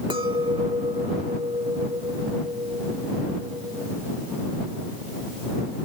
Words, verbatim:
(no speech)